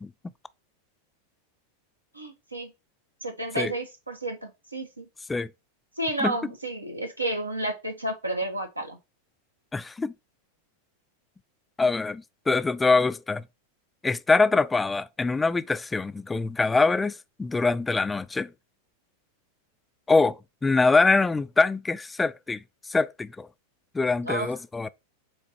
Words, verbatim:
Sí, setenta y Sí, seis por ciento Sí, sí. sí. Sí, no, sí, es que un lácteo echado a perder guacala. A ver, esto esto te va a gustar. Estar atrapada en una habitación con cadáveres durante la noche o nadar en un tanque sépti- séptico durante No, dos horas.